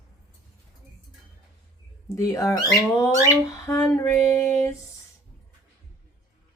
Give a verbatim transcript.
They are all hundreds.